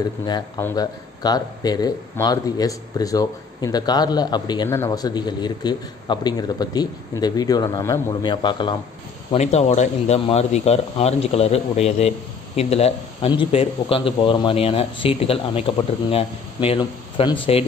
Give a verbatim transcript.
இருக்குங்க. அவங்க கார் பேர் மாருதி எஸ் பிரிசோ. இந்த காரில் அப்படி என்னென்ன வசதிகள் இருக்குது அப்படிங்கிறத பற்றி இந்த வீடியோவில் நாம் முழுமையாக பார்க்கலாம். வனிதாவோட இந்த மாருதி கார் ஆரஞ்சு கலரு உடையது. இதில் அஞ்சு பேர் உட்காந்து போகிற மாதிரியான சீட்டுகள் அமைக்கப்பட்டிருக்குங்க. மேலும் ஃப்ரண்ட் சைடு